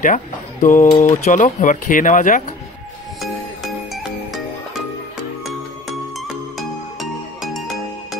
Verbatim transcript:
তো চলো এবার খেয়ে নেওয়া যাক।